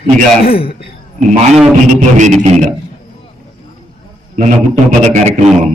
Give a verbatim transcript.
ಈಗ ಮಾನವ ಬಂಧುತ್ವ ವೇದಿಕೆಯಿಂದ ನನ್ನ ಹುಟ್ಟುಹಬ್ಬದ ಕಾರ್ಯಕ್ರಮವನ್ನು